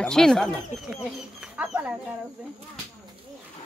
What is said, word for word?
La China. Apa la cara usted?